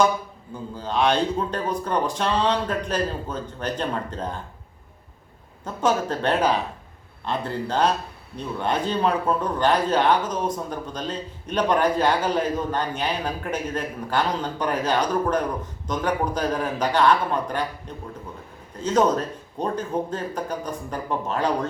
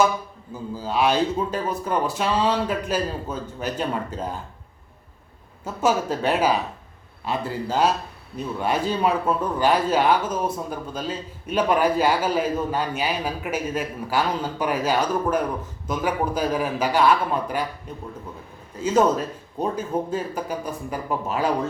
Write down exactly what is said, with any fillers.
ಆ ಐದು ಗುಂಟೆಗೋಸ್ಕರ ವರ್ಷಾನುಗಟ್ಟಲೆ ನೀವು ವ್ಯಾಜ್ಯ ಮಾಡ್ತೀರಾ? ತಪ್ಪಾಗುತ್ತೆ, ಬೇಡ. ಆದ್ದರಿಂದ ನೀವು ರಾಜಿ ಮಾಡಿಕೊಂಡು ರಾಜಿ ಆಗದ ಸಂದರ್ಭದಲ್ಲಿ ಇಲ್ಲಪ್ಪ ರಾಜಿ ಆಗಲ್ಲ, ಇದು ನಾನು ನ್ಯಾಯ ನನ್ನ ಕಡೆಗಿದೆ, ಕಾನೂನು ನನ್ನ ಪರ ಇದೆ, ಆದರೂ ಕೂಡ ಇವರು ತೊಂದರೆ ಕೊಡ್ತಾ ಇದ್ದಾರೆ ಅಂದಾಗ ಆಗ ಮಾತ್ರ ನೀವು ಕೋರ್ಟಿಗೆ ಹೋಗಬೇಕಾಗುತ್ತೆ. ಇದು ಹೋದರೆ ಕೋರ್ಟಿಗೆ ಹೋಗದೇ ಇರತಕ್ಕಂಥ ಸಂದರ್ಭ ಭಾಳ ಒಳ್ಳೆ